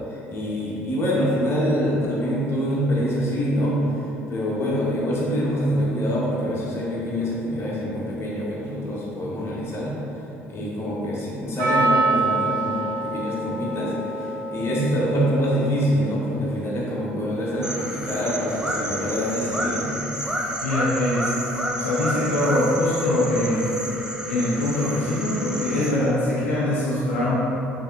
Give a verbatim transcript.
Y, y bueno, al final también tuve una experiencia así, ¿no? Pero bueno, igual siempre tenemos que tener cuidado porque a veces hay pequeñas actividades de muy pequeño que nosotros podemos realizar y como que si- salen, ¿no? Nos salen como pequeños traumitas y esa es la parte más difícil, ¿no? Porque al final es como poderles rectificar, o sea, si de verdad es ahí. Mira, pues, o sea, dice todo justo en, en el punto preciso, porque es verdad, se crean esos traumas